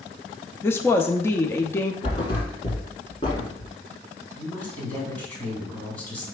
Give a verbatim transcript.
This was indeed a dangerous. You must endeavor to train the girls to